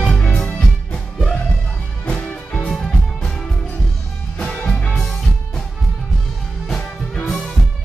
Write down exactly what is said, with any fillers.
(no speech)